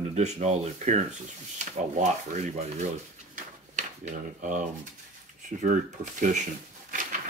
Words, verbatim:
In addition to all the appearances, which is a lot for anybody, really. You know, um, she's very proficient